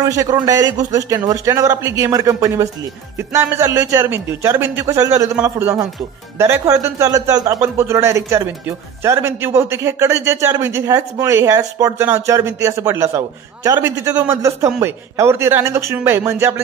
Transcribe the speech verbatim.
विषय करून डायरेक्ट घुसलो स्टँडवर. स्टँडवर आपली गेमर कंपनी बसली. तिथं आम्ही चाललोय चार भिंती. चार भिंती कशाला चाललोय तुम्हाला पुढे जाऊन सांगतो. डायरेक्ट खोऱ्यातून चालत चालत आपण पोहोचलो डायरेक्ट चार भिंती. चार भिंती बहुतेक ह्याकडे जे चार भिंती ह्याचमुळे ह्या स्पॉटचं नाव चार भिंती असं पडलं असावं. चार भिंतीचा जो मधला स्तंभ आहे ह्यावरती राणी लक्ष्मीबाई म्हणजे आपले